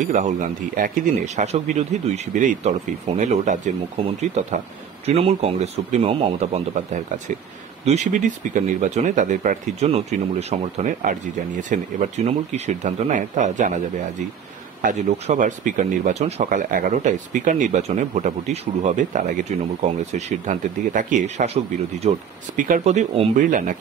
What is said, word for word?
রাহুল গান্ধী। একই দিনে শাসক বিরোধী দুই শিবিরের তরফেই ফোন এলো রাজ্যের মুখ্যমন্ত্রী তথা তৃণমূল কংগ্রেস সুপ্রিমো মমতা বন্দ্যোপাধ্যায়ের কাছে। দুই শিবিরই স্পিকার নির্বাচনে তাদের প্রার্থীর জন্য তৃণমূলের সমর্থনের আর্জি জানিয়েছেন। এবার তৃণমূল কি সিদ্ধান্ত নেয় তা জানা যাবে আজই। আজ লোকসভার স্পিকার নির্বাচন, সকাল এগারোটায় স্পিকার নির্বাচনে ভোটাভুটি শুরু হবে। তার আগে তৃণমূল কংগ্রেসের সিদ্ধান্তের দিকে তাকিয়ে শাসক বিরোধী জোট স্পিকার পদে ওম বিড়লা নাকি